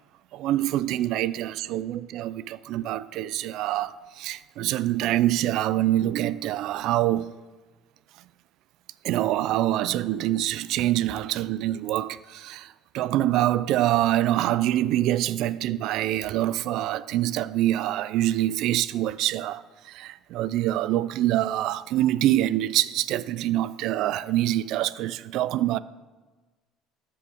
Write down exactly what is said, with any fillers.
a wonderful thing, right? Uh, so what uh, we're talking about is uh, you know, certain times uh, when we look at uh, how you know how uh, certain things change and how certain things work. Talking about uh, you know how G D P gets affected by a lot of uh, things that we uh, usually face towards uh, you know the uh, local uh, community, and it's, it's definitely not uh, an easy task because we're talking about